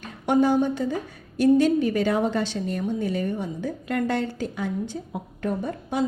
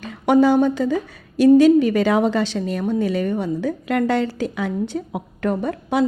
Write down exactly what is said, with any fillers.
ഒന്നാമത്തത്, ഇന്ത്യൻ വിവരാവകാശ നിയമം നിലവിൽ വന്നത് രണ്ടായിരത്തി അഞ്ച് ഒക്ടോബർ പന്ത്രണ്ട്